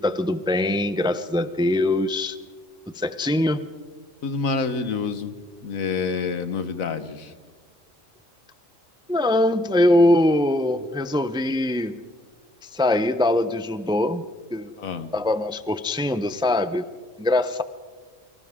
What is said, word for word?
Tá tudo bem, graças a Deus. Tudo certinho? Tudo maravilhoso. É, novidades? Não, eu resolvi sair da aula de judô, que Ah, estava mais curtindo, sabe? Engraçado.